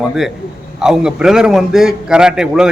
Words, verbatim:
வந்து அவங்க பிரதர் வந்து கராட்டே உலக